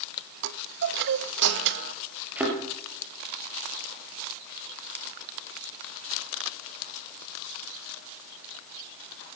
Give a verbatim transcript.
(no speech)